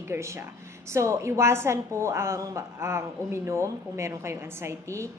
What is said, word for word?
trigger siya. So, iwasan po ang, ang uminom kung meron kayong anxiety.